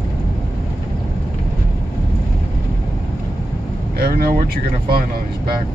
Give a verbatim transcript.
You never know what you're going to find on these back